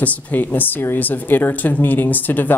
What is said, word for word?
participate in a series of iterative meetings to develop